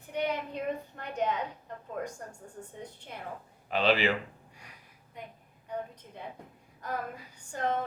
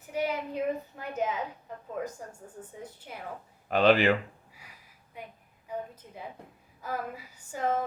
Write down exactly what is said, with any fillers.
Today I'm here with my dad, of course, since this is his channel. I love you. Thank you. I love you too, Dad. Um, so